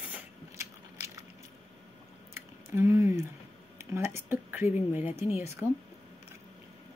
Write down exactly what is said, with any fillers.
मलाई यस्तो क्रेभिङ भइरहेको थियो नि यसको